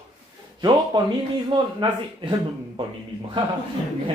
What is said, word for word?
Yo por mí mismo nací, por mí mismo,